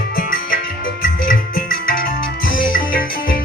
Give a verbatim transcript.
(no speech)